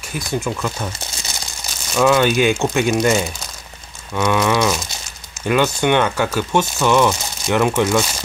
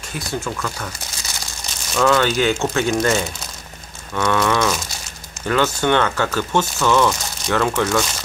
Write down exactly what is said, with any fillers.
케이스는 좀 그렇다. 아, 이게 에코백인데, 아, 일러스트는 아까 그 포스터 여름 거 일러스트